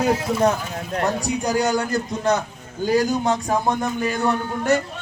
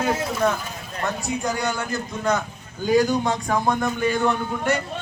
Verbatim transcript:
చెప్తున్నా, మంచి జరగాలని చెప్తున్నా. లేదు మాకు సంబంధం లేదు అనుకుంటే